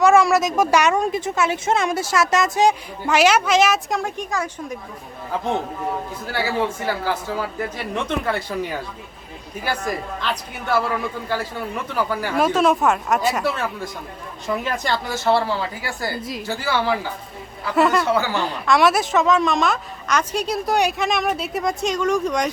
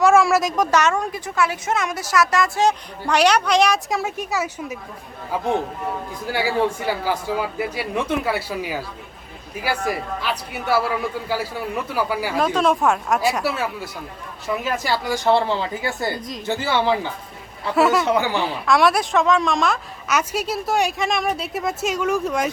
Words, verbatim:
আবারও আমরা দেখবো দারুণ কিছু কালেকশন আমাদের সাথে আছে ভাইয়া। ভাইয়া আজকে আমরা কি কালেকশন দেখবো? আপু কিছুদিন আগে বলছিলাম কাস্টমারদের যে নতুন কালেকশন নিয়ে আসবে, ঠিক আছে? আজকে কিন্তু আবার নতুন কালেকশন নতুন অফার নিয়ে হাজির। নতুন অফার, আচ্ছা, একদমই আপনাদের সামনে। সঙ্গে আছে আপনাদের সবার মামা, ঠিক আছে? যদিও আমার না, আপনাদের সবার মামা, আমাদের সবার মামা। আজকে কিন্তু এখানে আমরা দেখতে পাচ্ছি এগুলো